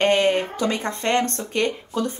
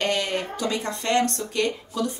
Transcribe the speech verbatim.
é, tomei café, não sei o que. Quando